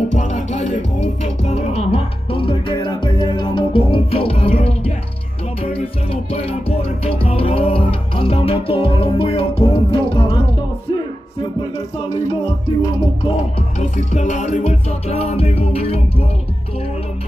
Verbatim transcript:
Pa' la calle con un flow cabrón, ajá. Donde quiera que llegamos con un flow cabrón, yeah. Los baby se nos pegan por el flow cabrón. Andamos todos los míos con un flow cabrón. Siempre que salimos activamos todo. No existe la reversa atrás, nigga, we on go.